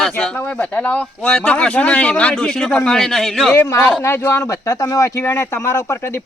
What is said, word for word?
જેટલા હોય બધા લાવો ઓય તો કશું નહીં માર દોશીનો પકાડે નહીં લ્યો એ માર ના જોવાનું બધા તમે ઓછી વેણે તમારા ઉપર કદી